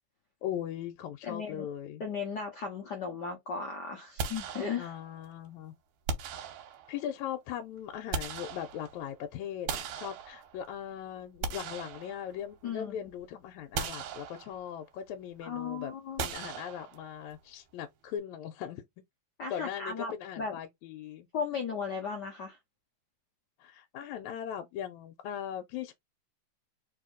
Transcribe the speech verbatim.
อุ๊ย ของจชะเน้น อบเลย จะเน้นหนักทำขนมมากกว่า อะฮะ พี่จะชอบทำอาหาร ย แบบหลากหลายประเทศ ชอบ ล อ่า หลัง ๆ เนี่ยเริ่ม เริ่มเรียนอืม รู้ทำอาหารอาหรับ แล้วก็ชอบ ก็จะมีเมอ๋นูแบบอ เป็นอาหารอาหรับมา หนักขึ้น หลัง ๆ ก่อนหน้าอารหานี้กห็รับเป็นอาหารแบบปากี พวกเมนูอะไรบ้างนะคะ? อาหารอาหรับอย่าง อ่า พี่ ช